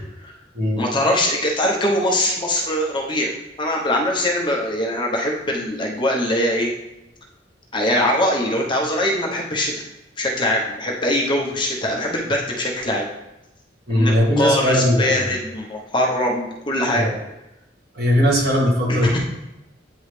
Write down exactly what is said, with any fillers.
ما إمم. تعرفش أنت عارف جو مصر، مصر ربيع. أنا عن نفسي يعني ب يعني أنا باحب الأجواء اللي هي إيه، يعني على رأيي لو أنت عاوز رأيي أنا باحب الشتا بشكل عام، باحب أي جو في الشتا، باحب البرد بشكل عام. إمم، يعني في ناس قارس، فعلًا بارد، محرّم، كل حاجة. آه، هي في ناس فعلًا بتفضّل